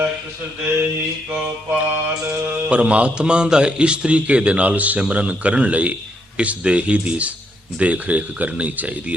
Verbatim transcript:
ਪਰਮਾਤਮਾ ਦਾ ਇਸ ਤਰੀਕੇ ਦੇ ਨਾਲ ਸਿਮਰਨ ਕਰਨ ਲਈ ਇਸ ਦੇਹੀ ਦੀ ਦੇਖ ਰੇਖ ਕਰਨੀ ਚਾਹੀਦੀ ਹੈ।